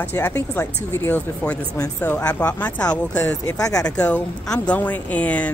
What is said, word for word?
I think it was like two videos before this one. So I bought my towel because if I gotta go, I'm going, and